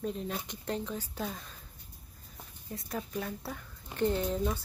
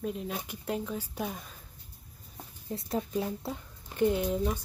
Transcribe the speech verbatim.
Miren, aquí tengo esta esta planta que no sé